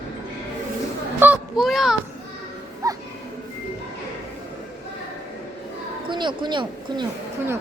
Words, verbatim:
어, 뭐야? 근육, 근육, 근육, 근육.